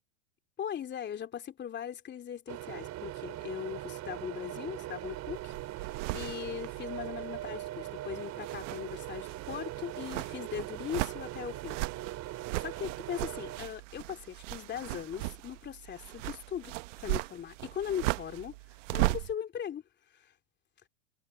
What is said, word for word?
Pois é, eu já passei por várias crises existenciais, porque eu estudava no Brasil, estudava no PUC, e fiz mais ou menos metade do curso. Depois vim pra cá pra Universidade do Porto e fiz desde o início até o fim. Só que tu pensa assim, uh, eu passei acho que uns dez anos no processo de estudo pra me formar. E quando eu me formo, eu não consigo um emprego.